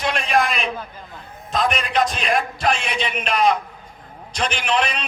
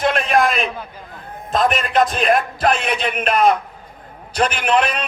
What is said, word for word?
চলে যায়, তাদের কাছে একটাই এজেন্ডা, যদি নরেন্দ্র